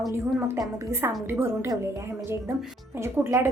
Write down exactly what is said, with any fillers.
लिहून मग त्यामध्ये सामग्री भरून ठेवलेली आहे, म्हणजे एकदम म्हणजे कुठल्या